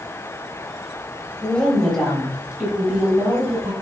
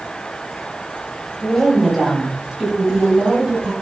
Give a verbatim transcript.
Well, madame, it will be allowable